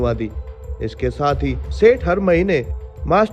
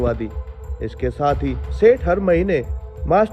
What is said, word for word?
दी। इसके साथ ही सेठ हर महीने मास्टर